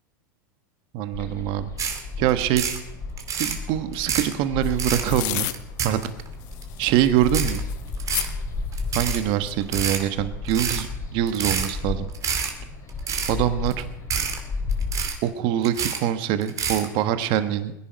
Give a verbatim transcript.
Anladım abi. Ya şey, bu sıkıcı konuları bir bırakalım mı? Artık şeyi gördün mü? Hangi üniversiteydi o ya geçen? Yıldız, Yıldız olması lazım. Adamlar okuldaki konseri, o bahar şenliğini